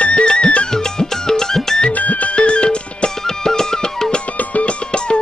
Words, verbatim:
(no speech)